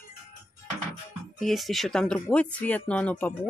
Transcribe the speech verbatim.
Есть еще там другой цвет, но оно побольше.